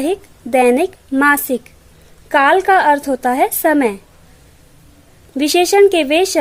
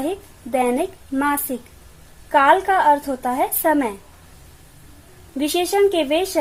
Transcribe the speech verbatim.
साप्ताहिक, दैनिक, मासिक। काल का अर्थ होता है समय। विशेषण के वे